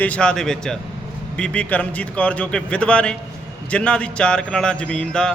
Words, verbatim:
ਸ਼ਾਹ ਦੇ ਵਿੱਚ ਬੀਬੀ ਕਰਮਜੀਤ ਕੌਰ ਜੋ ਕਿ ਵਿਧਵਾ ਨੇ, ਜਿਨ੍ਹਾਂ ਦੀ ਚਾਰ ਕਨਾਲਾਂ ਜ਼ਮੀਨ ਦਾ